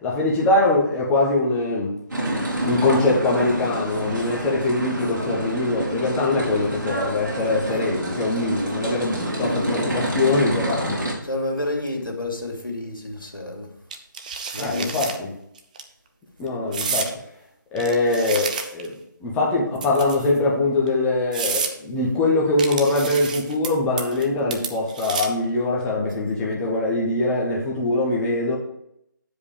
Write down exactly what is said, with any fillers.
La felicità è, un, è quasi un, un concetto americano, di essere felici col sorriso, in realtà non è quello che serve, essere sereni, cioè un minimo, non avere troppe preoccupazioni. Non serve avere niente per essere felici, serve. Ah, infatti. No, no, infatti. Eh, infatti parlando sempre appunto delle, di quello che uno vorrebbe nel futuro, banalmente la risposta migliore sarebbe semplicemente quella di dire nel futuro mi vedo